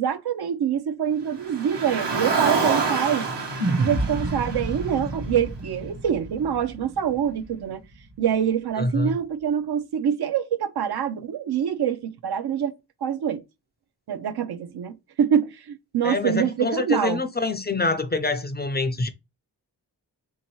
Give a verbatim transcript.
Exatamente, isso foi introduzido a ele. Eu falo com ele: "Pai, precisa descansar", daí ele: "Não", e ele e ele sim, ele tem uma ótima saúde e tudo, né. E aí ele fala assim: Aham. "Não, porque eu não consigo", e se ele fica parado, um dia que ele fique parado, ele já fica quase doente, da da cabeça, assim, né. É, Nossa, mas ele é já que com fica certeza ele mal. não foi ensinado pegar esses momentos de